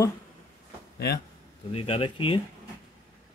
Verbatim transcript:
Ya, seperti kita lihat ya.